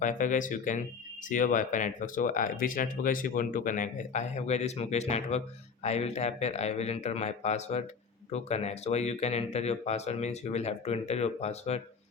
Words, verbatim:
Wi-Fi guys, you can see your Wi-Fi network. So uh, which network guys you want to connect? I have guys this Mukesh network. I will tap here. I will enter my password to connect. So you can enter your password, means you will have to enter your password